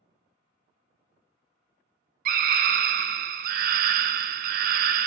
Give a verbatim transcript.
(no speech)